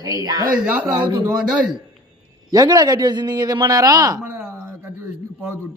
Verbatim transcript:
எங்கடா கட்டி வச்சிருந்தீங்க இது மணி நேரம் கட்டி வச்சு பழத்து